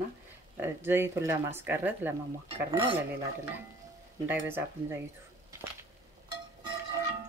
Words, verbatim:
ዘይቱን ለማስቀረት ለመሞከር ነው ለሌላ አይደለም እንዳይበዛብን ዘይቱ